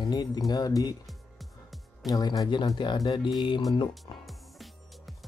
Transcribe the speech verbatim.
Ini tinggal di nyalain aja, nanti ada di menu